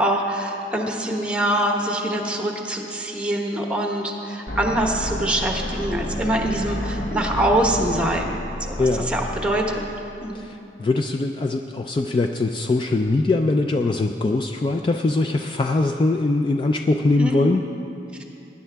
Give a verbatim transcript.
auch ein bisschen mehr sich wieder zurückzuziehen und anders zu beschäftigen als immer in diesem nach außen sein, so was Ja. das ja auch bedeutet. Mhm. Würdest du denn also auch so vielleicht so 'n Social Media Manager oder so 'n Ghostwriter für solche Phasen in in Anspruch nehmen Mhm. wollen?